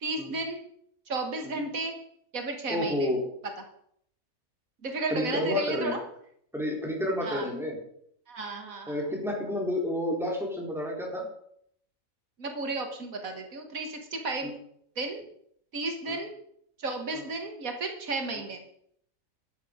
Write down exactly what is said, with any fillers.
तीस दिन, चौबीस घंटे या फिर छह ओहो! महीने? बता। डिफिकल्ट हो गया ना परिक्रमा तेरे लिए करनी। थोड़ा? परि, परिक्रमा करने हाँ, में हाँ, हाँ, अ, हाँ। कितना कितना दू- वो लास्ट ऑप्शन बताना क्या था? मैं पूरे ऑप्शन बता देती हूँ। थ्री सिक्सटी फाइव दिन, तीस हाँ, दिन, चौबीस हाँ, दिन या फिर छह हाँ। महीने।